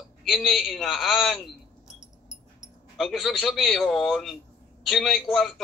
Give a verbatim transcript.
iniinaan. Ang gusto sabihin, si may kwarto